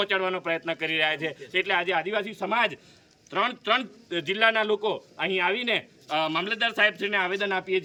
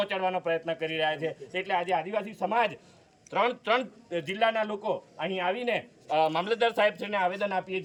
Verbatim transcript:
પહોંચાડવાનો પ્રયત્ન કરી રહ્યા છે. એટલે આજે આદિવાસી સમાજ ત્રણ ત્રણ જિલ્લાના લોકો અહીં આવીને મામલતદાર સાહેબશ્રીને આવેદન આપીએ